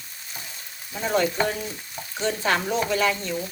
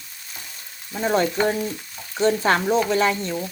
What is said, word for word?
มันอร่อยเกินเกินสามโลกเวลาหิว